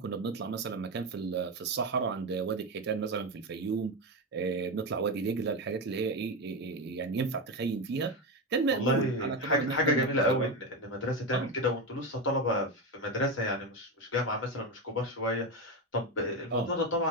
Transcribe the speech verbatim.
كنا بنطلع مثلًا مكان في ال في الصحرا عند وادي الحيتان مثلًا في الفيوم، آآ بنطلع وادي دجلة، الحاجات اللي هي إيه، آآ يعني ينفع تخيّم فيها، كان مقبول على والله اعتبار حاجة إن حاجة إحنا جميلة أوي إن إن مدرسة تعمل آه. كده وأنتم لسه طلبة في مدرسة يعني مش مش جامعة مثلًا مش كبار شوية، طَب الموضوع آه. ده طبعًا